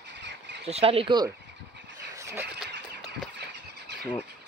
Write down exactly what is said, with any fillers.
It's fairly good.